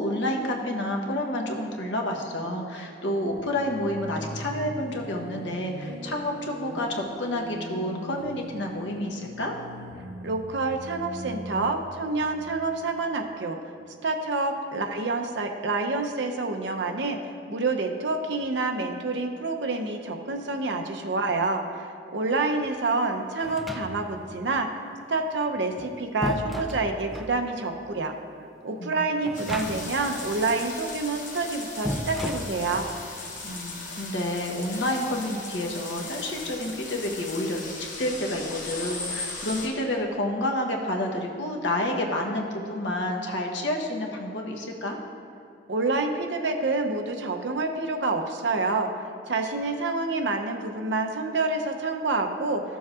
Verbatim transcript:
온라인 카페나 포럼만 조금 둘러봤어. 또 오프라인 모임은 아직 참여해 본 적이 없는데 창업 초보가 접근하기 좋은 커뮤니티나 모임이 있을까? 로컬 창업센터, 청년 창업사관학교, 스타트업 라이언스, 라이언스에서 운영하는 무료 네트워킹이나 멘토링 프로그램이 접근성이 아주 좋아요. 온라인에선 창업 다마고찌나 스타트업 레시피가 초보자에게 부담이 적고요. 오프라인이 부담되면 온라인 소규모 스터디부터 시작해보세요. 근데 온라인 커뮤니티에서 현실적인 피드백이 오히려 위축될 때가 있거든. 그런 피드백을 건강하게 받아들이고 나에게 맞는 부분만 잘 취할 수 있는 방법이 있을까? 온라인 피드백은 모두 적용할 필요가 없어요. 자신의 상황에 맞는 부분만 선별해서 참고하고